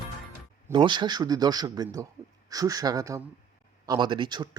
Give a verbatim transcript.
নমস্কার সুধী দর্শকবৃন্দ, সুস্বাগতম আমাদের এই ছোট্ট